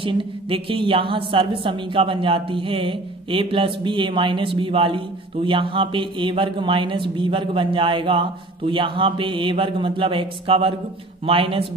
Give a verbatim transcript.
चिन्ह, देखिए यहाँ सर्व समीका बन जाती है ए प्लस बी ए माइनस बी वाली, तो यहाँ पे ए वर्ग माइनस बी वर्ग बन जाएगा। तो यहाँ पे ए वर्ग मतलब एक्स का वर्ग माइनस